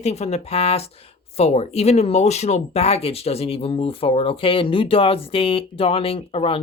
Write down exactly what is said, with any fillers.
anything from the past forward. Even emotional baggage doesn't even move forward, okay? A new dawn's day, dawning around